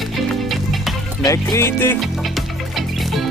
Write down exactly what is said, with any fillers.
Nekrīti.